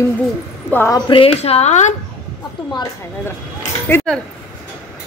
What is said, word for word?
नींबू, बाप रे शान, अब तो मार खाएगा। इधर इधर